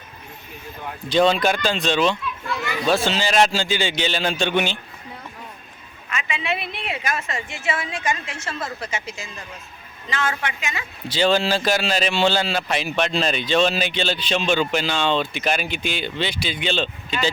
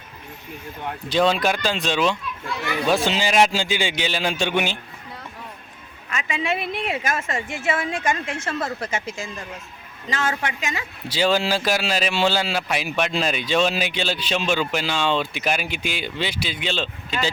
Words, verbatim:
जेवण करताना सर्व बसून नाही राहत ना तिथे गेल्यानंतर कुणी. आता नवीन निघेल का सर, जे जेवण नाही कारण त्यांनी शंभर रुपये कापी त्यांनी दररोज नावावर पाडते ना. जेवण न करणारे मुलांना फाईन पाडणारे, जेवण नाही केलं की शंभर रुपये नावावरती, कारण की ते वेस्टेज गेलं की